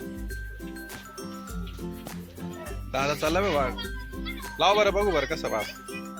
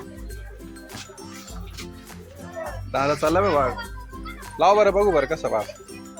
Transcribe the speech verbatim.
दादा चालला बघ लाव बरं बघू बरं कसं बा